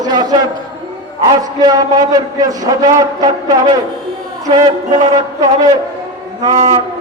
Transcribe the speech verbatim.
আছেন আজকে আমাদেরকে সজাগ থাকতে হবে, চোখ খোলা রাখতে হবে। না